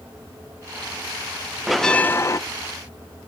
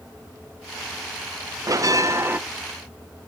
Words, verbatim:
(no speech)